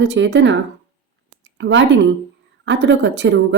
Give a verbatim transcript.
చేతన వాటిని అతడు ఒక చెరువుగా